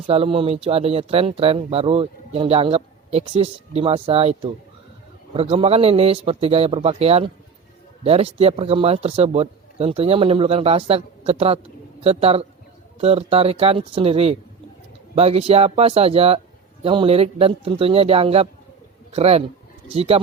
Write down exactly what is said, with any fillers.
selalu memicu adanya tren-tren baru yang dianggap eksis di masa itu. Perkembangan ini seperti gaya berpakaian. Dari setiap perkembangan tersebut tentunya menimbulkan rasa ketar- ketar- tertarikan sendiri bagi siapa saja yang melirik dan tentunya dianggap keren jika